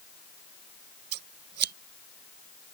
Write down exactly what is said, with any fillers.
(no speech)